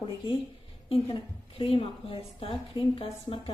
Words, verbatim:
intan cream aan ku haystaa creamkaas marka